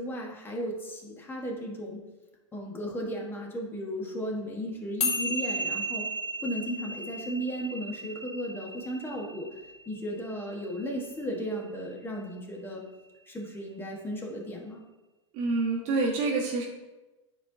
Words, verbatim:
外，还有其他的这种嗯隔阂点吗？就比如说你们一直异地恋，然后不能经常陪在身边，不能时时刻刻的互相照顾，你觉得有类似的这样的让你觉得是不是应该分手的点吗？嗯，对，这个其实